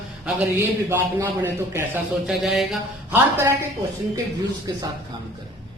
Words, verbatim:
अगर ये विवाद ना बने तो कैसा सोचा जाएगा। हर तरह के क्वेश्चन के व्यूज के साथ काम करें।